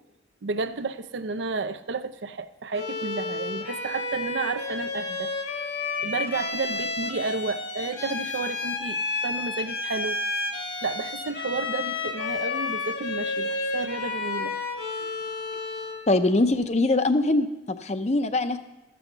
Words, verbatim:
بجد باحس إن أنا اختلفت في ح في حياتي كلّها، يعني باحس حتى إن أنا عارفة أنام أهدى، بارجع كده البيت مودي أروَق، آآ تاخدي شاورِك وأنتِ فاهمة مزاجِك حلو، لأ باحس الحوار ده بيفرق معايا أوي وبالذات المشي، باحسها رياضة جميلة. طيب اللي أنتِ بتقوليه ده بقى مهم، طب خلّينا بقى ناخد